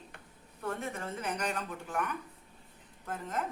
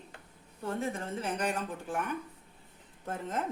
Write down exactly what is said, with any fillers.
இப்போ வந்து இதில் வந்து வெங்காயம்லாம் போட்டுக்கலாம் பாருங்கள்.